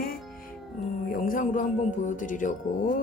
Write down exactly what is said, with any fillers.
영상으로 한번 보여드리려고